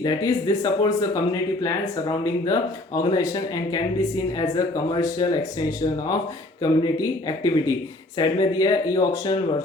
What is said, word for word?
That is, this supports the community plan surrounding the organization and can be seen as a commercial extension of community activity. Side में दिया है e auction